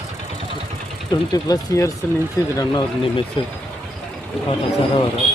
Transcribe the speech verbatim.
Twenty plus years నుంచి ఇది run అవుతుంది మెస్ చాలా చాలా వరకు.